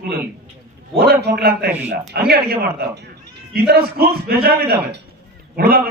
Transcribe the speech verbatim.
ಸ್ಕೂಲಲ್ಲಿ ಓದಕ್ ಮಕ್ಕಳಾಗ್ತಾ ಇರ್ಲಿಲ್ಲ, ಹಂಗೆ ಅಡಿಗೆ ಮಾಡ್ತಾವ. ಈ ತರ ಸ್ಕೂಲ್ಸ್ ಬೇಜಾನಿದಾವೆ.